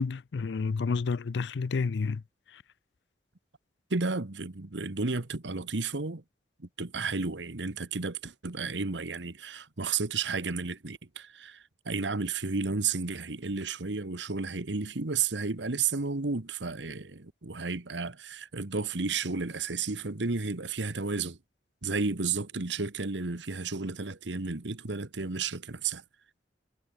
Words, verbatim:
آه، كمصدر دخل تاني يعني. كده ب- ب- الدنيا بتبقى لطيفة وبتبقى حلوة، يعني انت كده بتبقى ايه، ما- يعني ما خسرتش حاجة من الاتنين. اي نعم الفريلانسنج هيقل شوية والشغل هيقل فيه، بس هيبقى لسه موجود ف وهيبقى اضاف ليه الشغل الاساسي، فالدنيا هيبقى فيها توازن. زي بالظبط الشركة اللي فيها شغل تلات ايام من البيت وتلات ايام من الشركة نفسها.